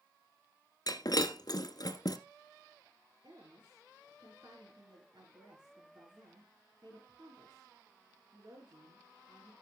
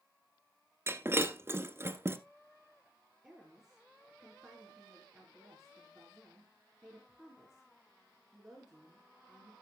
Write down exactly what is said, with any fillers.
Aramis, confinement at Brest and Bazin, made a promise. Rodin, on